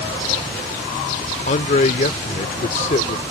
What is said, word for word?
Andre Yevgenich would sit with